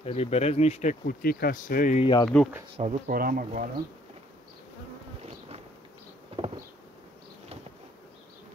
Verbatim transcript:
Eliberez niște cutii ca să îi aduc, să aduc o ramă goală.